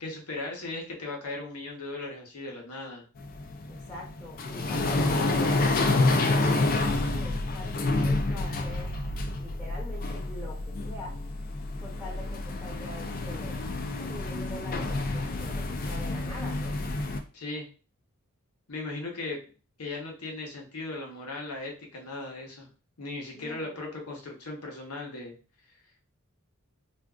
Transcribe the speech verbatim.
que superarse es que te va a caer un millón de dólares así de la nada. Exacto. Literalmente lo que sea, por tal de que te caiga un millón de dólares de la nada, ¿no? Sí. Me imagino que, que ya no tiene sentido la moral, la ética, nada de eso. Ni siquiera la propia construcción personal de,